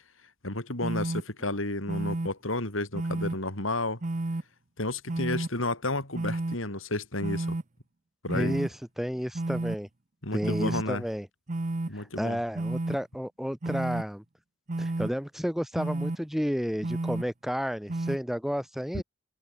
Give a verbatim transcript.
É muito bom, né? Você ficar ali no, no poltrona em vez de uma cadeira normal. Tem uns que eles te dão até uma cobertinha, não sei se tem isso por aí. Isso, tem isso também. Muito tem bom, isso né? também. Muito bom. É, outra, outra... Eu lembro que você gostava muito de, de comer carne. Você ainda gosta ainda?